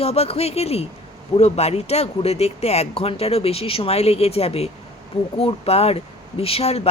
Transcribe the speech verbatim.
অবাক হয়ে গেলি? পুরো বাড়িটা ঘুরে দেখতে এক ঘন্টারও বেশি সময় লেগে যাবে। পুকুর পাড়, বিশাল